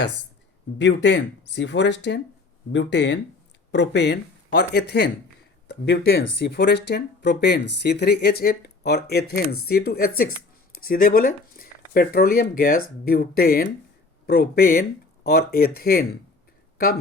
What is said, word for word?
Butane सी four H ten, butane, propane और ethane. Butane सी four H ten, propane सी three H eight और ethane C to H six. सीधे बोले petroleum gas butane, propane और ethane का